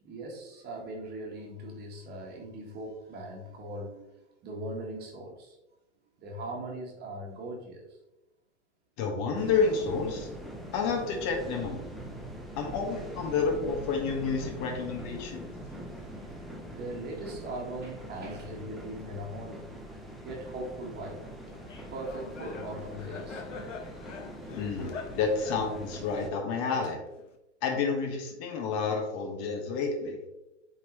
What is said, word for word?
Yes, I've been really into this uh, indie folk band called The Wandering Souls. The harmonies are gorgeous. The Wandering Souls? I'll have to check them out. I'm always on the lookout for new music recommendations. Their latest album has a really melancholic yet hopeful vibe, perfect for autumn days. Hmm, that sounds right up my alley. I've been revisiting a lot of old jazz lately.